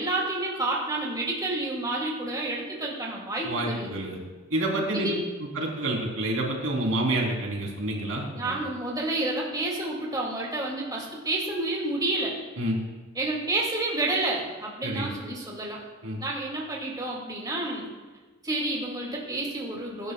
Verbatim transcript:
எல்லாத்தையுமே காட்டினா அந்த மெடிக்கல் லீவ் மாதிரி கூட எடுத்துக்கிறதுக்கான வாய்ப்புகள் வாய்ப்புகள் இருக்கு. இருக்கு. இத பத்தி இது நீங்க கருத்துக்கள் இருக்குல்ல. இத பத்தி உங்க மாமியார் கிட்ட நீங்க சொன்னீங்களா? நாங்க முதல்ல இதெல்லாம் பேச விட்டுட்டோம். அவங்கள்ட்ட வந்து ஃபர்ஸ்ட்டு பேசவே முடியல. ம். எங்கள பேசவே விடல. அப்படின்னு சரி. தான் சொல்லி சொல்லலாம். ம். நாங்க என்ன பண்ணிட்டோம் அப்படின்னா, சரி இவங்கள்ட்ட பேசி ஒரு பிரோஜனம்